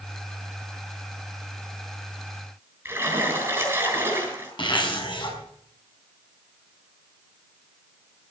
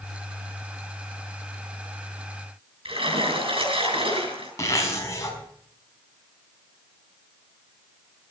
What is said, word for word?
(no speech)